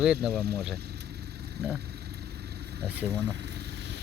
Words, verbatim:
Видно вам може. Ну, ось воно.